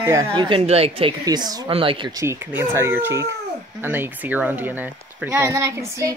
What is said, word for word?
Yeah, you can like take a piece from like your cheek, the inside of your cheek, mm-hmm. and then you can see your own D N A. It's pretty yeah, cool. Yeah, and then I can see